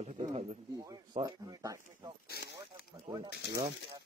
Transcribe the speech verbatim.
hết cái gì tại mà cái đó